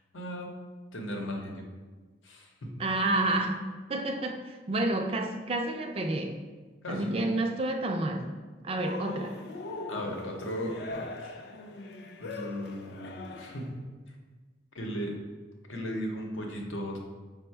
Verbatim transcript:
Ah, tener mal genio. Ah, bueno, casi, casi le pegué. Así Casi. que no estuve tan mal. A ver, otra. A ver, otro. A ver. Mm, ¿qué le, qué le dijo un pollito a otro?